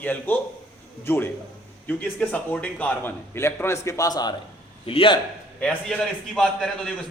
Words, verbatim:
L को जोड़ेगा क्योंकि इसके सपोर्टिंग कार्बन है, इलेक्ट्रॉन इसके पास आ रहे हैं। क्लियर? ऐसी अगर इसकी बात करें तो देखो